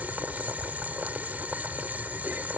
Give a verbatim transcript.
(no speech)